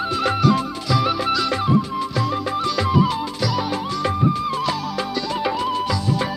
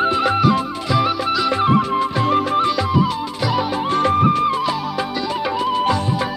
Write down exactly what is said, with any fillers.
(no speech)